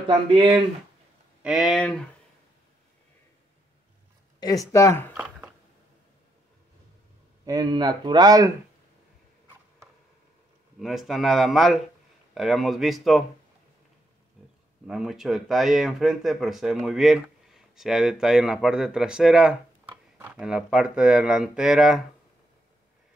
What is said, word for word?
También en esta, en natural, no está nada mal, la habíamos visto, no hay mucho detalle enfrente, pero se ve muy bien. Si hay detalle en la parte trasera, en la parte delantera,